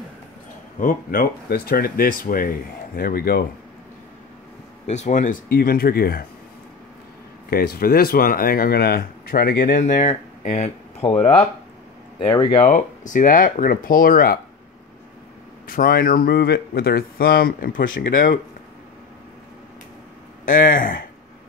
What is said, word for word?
Oh, no, let's turn it this way. There we go. This one is even trickier. Okay, so for this one, I think I'm gonna try to get in there and pull it up. There we go. See that? We're gonna pull her up. Trying to remove it with our thumb and pushing it out. There.